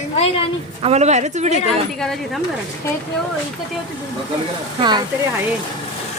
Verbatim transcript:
आम्हाला बाहेरच उभी ठेवते. हा